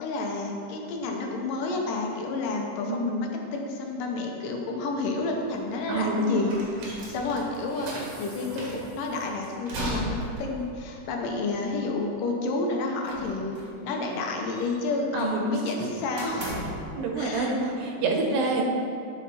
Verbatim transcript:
Với là cái cái ngành nó cũng mới á bà, kiểu, làm performance marketing xong ba mẹ, kiểu, cũng hông hiểu là cái ngành đó nó làm cái gì. Xong rồi, kiểu, ơ, nhiều khi tôi cũng nói đại là tôi đi làm marketing, ba mẹ, à, ví dụ cô chú nào đó hỏi thì nói đại đại vậy đi chứ còn mình biết giải thích sao. Đúng rồi đó, giải thích ra